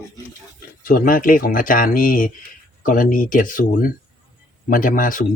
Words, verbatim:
ส่วนมากเลขของอาจารย์นี่กรณีเจ็ดศูนย์มันจะมาศูนย์